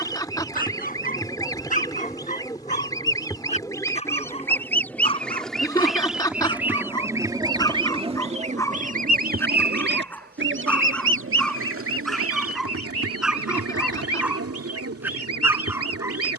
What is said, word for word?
(no speech)